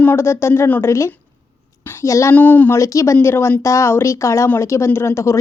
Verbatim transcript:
ಮಾಡೋದತ್ತಂದ್ರೆ ನೋಡ್ರಿ ಇಲ್ಲಿ ಎಲ್ಲಾನು ಮೊಳಕೆ ಬಂದಿರುವಂಥ ಅವ್ರಿ ಕಾಳು ಮೊಳಕೆ ಬಂದಿರುವಂಥ ಹುರುಳಿ